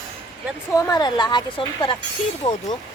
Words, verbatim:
ಇವತ್ತು ಸೋಮವಾರ ಅಲ್ಲ, ಹಾಗೆ ಸ್ವಲ್ಪ ರಶ್ ಇರ್ಬೋದು.